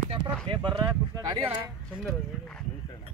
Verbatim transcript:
ಸುಂದರ